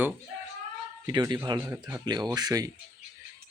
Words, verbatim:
ভিডিওটি ভালো থাকলে অবশ্যই